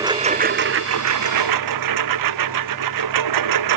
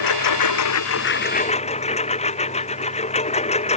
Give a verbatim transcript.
(no speech)